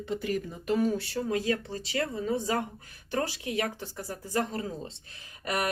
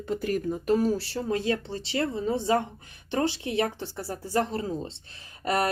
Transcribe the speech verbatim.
потрібно, тому що моє плече, воно заг... трошки, як то сказати, загорнулось.